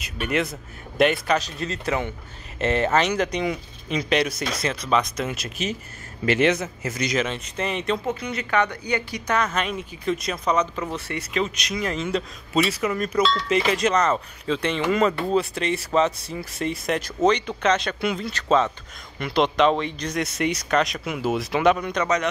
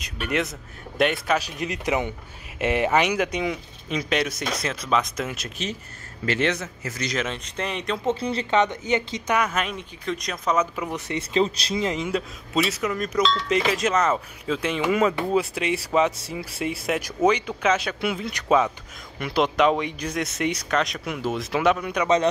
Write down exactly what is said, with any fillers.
beleza? dez caixas de litrão. É, ainda tem um Império seiscentos bastante aqui, beleza? Refrigerante tem, tem um pouquinho de cada. E aqui tá a Heineken que eu tinha falado pra vocês que eu tinha ainda, por isso que eu não me preocupei com a de lá, ó. Eu tenho uma, duas, três, quatro, cinco, seis, sete, oito caixas com vinte e quatro. Um total aí dezesseis caixas com doze. Então dá pra mim trabalhar